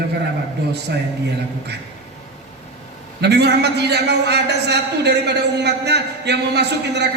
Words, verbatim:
karena dosa yang dia lakukan. Nabi Muhammad tidak mau ada satu daripada umatnya yang mau masuk ke neraka